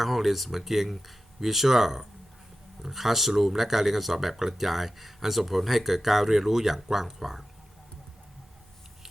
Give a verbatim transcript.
ห้องเรียนเสมือนจริง Visual Classroom และการเรียนการสอนแบบกระจายอันส่งผลให้เกิดการเรียนรู้อย่างกว้างขวาง